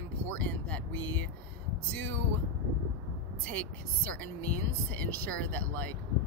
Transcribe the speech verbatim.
important that we do take certain means to ensure that, like,